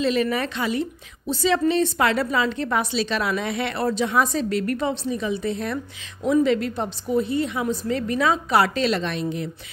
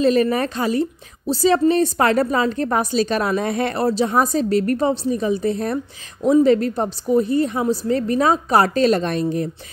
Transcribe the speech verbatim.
ले लेना है खाली, उसे अपने स्पाइडर प्लांट के पास लेकर आना है और जहाँ से बेबी पप्स निकलते हैं उन बेबी पप्स को ही हम उसमें बिना काटे लगाएंगे।